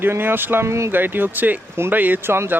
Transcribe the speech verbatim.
Video নিয়ে আসলাম। গাড়িটি হচ্ছে হুন্ডাই এইচ ওয়ান, যারা